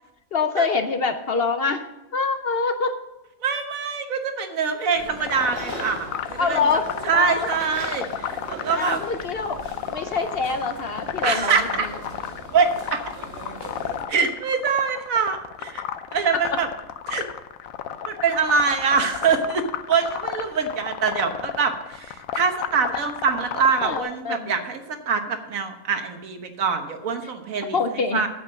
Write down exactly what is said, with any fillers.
เราเคยเห็นที่แบบเขาร้องอ่ะไม่ไม่ก็จะเป็นเนื้อเพลงธรรมดาเลยค่ะเขาร้องใช่ใช่แล้วก็แบบเมื่อกี้เราไม่ใช่แจ๊สเหรอคะที่เราร้องไม่ไม่ใช่ค่ะแต่มันแบบมันเป็นอะไรอ่ะวันก็ไม่รู้เหมือนกันแต่เดี๋ยวก็แบบถ้าสตาร์ทเริ่มฟังแรกๆอ่ะอ้วนแบบอยากให้สตาร์ทแบบแนว อาร์ แอนด์ บี ไปก่อนเดี๋ยวอ้วนส่งเพลย์ลิสต์ให้ฟัง